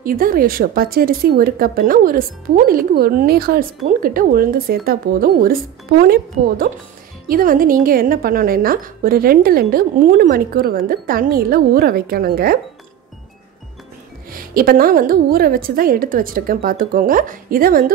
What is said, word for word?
இதான் ரேஷியோ. பச்சரிசி ஒரு கப்புன்னா ஒரு ஸ்பூன் இல்லைங்க ஒன்னேகால் ஸ்பூன் கிட்ட உளுந்து சேர்த்தா போதும், ஒரு ஸ்பூனே போதும். இதை வந்து நீங்கள் என்ன பண்ணணுன்னா ஒரு ரெண்டுலேருந்து மூணு மணிக்கூர் வந்து தண்ணியில் ஊற வைக்கணுங்க. இப்போ நான் வந்து ஊற வச்சு தான் எடுத்து வச்சுருக்கேன் பார்த்துக்கோங்க. இதை வந்து